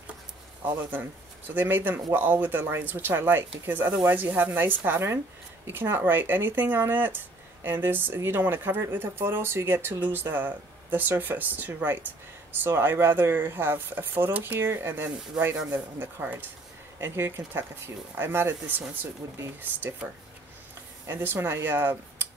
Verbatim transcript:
all of them. So they made them all with the lines, which I like, because otherwise you have nice pattern. You cannot write anything on it, and there's you don't want to cover it with a photo, so you get to lose the, the surface to write. So I rather have a photo here and then write on the, on the card. And here you can tuck a few. I matted this one so it would be stiffer. And this one I uh,